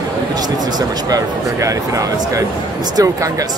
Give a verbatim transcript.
You just need to do so much better if we're going to get any finales. Okay, we still can get